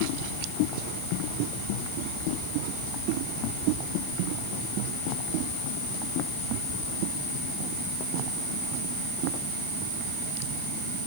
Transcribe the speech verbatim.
(no speech)